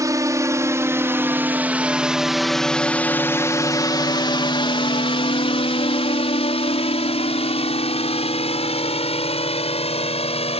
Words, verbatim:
(no speech)